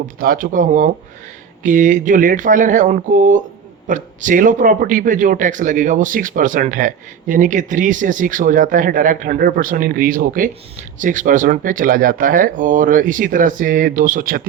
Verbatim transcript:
बता चुका हुआ हूँ कि जो लेट फाइलर है उनको पर सेल ऑफ प्रॉपर्टी पे जो टैक्स लगेगा वो सिक्स परसेंट है, यानी कि थ्री से सिक्स हो जाता है, डायरेक्ट हंड्रेड परसेंट इंक्रीज़ होके सिक्स परसेंट पे चला जाता है। और इसी तरह से दो सौ छत्तीस